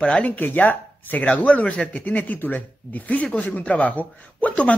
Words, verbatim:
para alguien que ya se gradúa de la universidad, que tiene título, es difícil conseguir un trabajo, ¿cuánto más